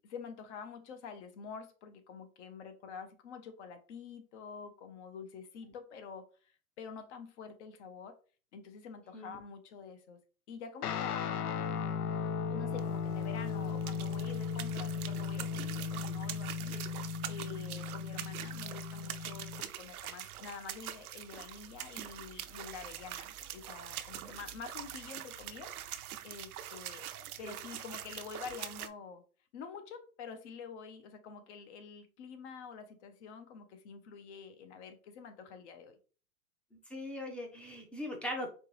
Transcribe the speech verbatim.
se me antojaba mucho, o sea, el s'mores, porque como que me recordaba así como chocolatito, como dulcecito, pero pero no tan fuerte el sabor. Entonces, se me antojaba Sí. mucho de esos. Y ya como pues, no sé, como que en el verano, o cuando voy a ir de compras, cuando voy a ir así con mi novio o así, eh, con mi hermana, me gusta mucho sí poner más nada más el de el de vainilla y y el de avellana. O sea, como que má más sencillo entre comillas, este, pero sí, como que le voy variando, no mucho, pero sí le voy o sea, como que el el clima o la situación como que sí influye en a ver qué se me antoja el día de hoy. Sí, oye, sí, pues claro.